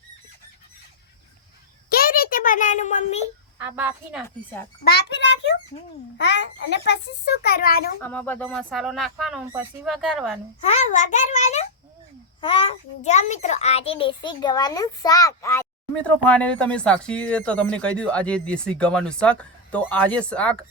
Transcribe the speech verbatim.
કેવી રીતે બનાવવાનું મમ્મી? આ બાફી નાખી શાક. બાફી નાખ્યું? હા. અને પછી શું કરવાનું? આમાં બધો મસાલો નાખવાનો પછી વઘારવાનું. હા વઘારવાનું. હા જો મિત્રો આજે દેશી ગવાનું શાક. મિત્રો ફાઇનલી તમે સાક્ષી તો તમને કહી દીધું આજે દેશી ગવાનું શાક. તો આજે શાક